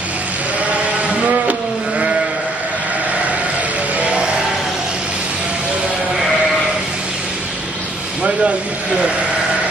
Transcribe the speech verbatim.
Майдан,